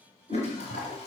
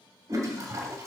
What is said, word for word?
(no speech)